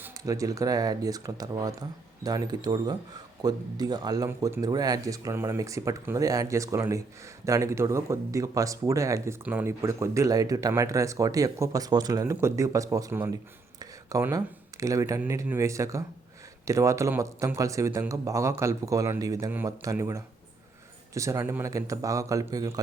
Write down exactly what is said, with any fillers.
ఇక జీలకర్ర యాడ్ చేసుకున్న తర్వాత దానికి తోడుగా కొద్దిగా అల్లం కొత్తిమీర కూడా యాడ్ చేసుకోవాలి. మనం మిక్సీ పట్టుకున్నది యాడ్ చేసుకోవాలండి. దానికి తోడుగా కొద్దిగా పసుపు కూడా యాడ్ చేసుకున్నామండి. ఇప్పుడు కొద్దిగా లైట్ టమాటో రైస్ కాబట్టి ఎక్కువ పసుపు అవసరం లేదండి, కొద్దిగా పసుపు అవసరం. కావున ఇలా వీటన్నిటిని వేసాక తర్వాతలో మొత్తం కలిసే విధంగా బాగా కలుపుకోవాలండి. ఈ విధంగా మొత్తాన్ని కూడా చూసారా అండి, మనకి ఎంత బాగా కలిపి